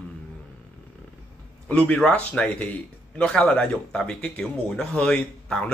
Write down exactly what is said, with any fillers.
Ruby Rush này thì nó khá là đa dụng, tại vì cái kiểu mùi nó hơi tạo